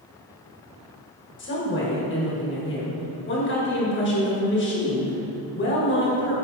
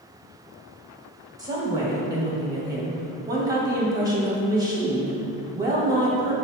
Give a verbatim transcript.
Some way, in looking at him, one got the impression of a machine, well nigh perfect.